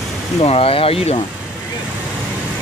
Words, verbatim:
I'm doing all right. How are you doing?